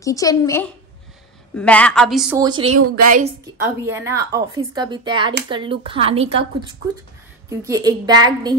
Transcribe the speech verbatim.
kitchen में मैं अभी सोच रही हूँ गाइस कि अभी है ना ऑफिस का भी तैयारी कर लूँ, खाने का कुछ कुछ, क्योंकि एक बैग नहीं